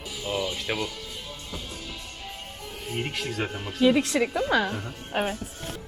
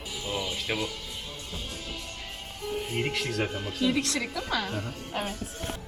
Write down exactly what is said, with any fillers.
Oo işte bu. yedi kişilik zaten baksana. yedi kişilik değil mi? Hı hı. Evet.